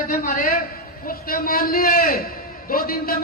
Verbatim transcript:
मारे उसके मान लिए दो दिन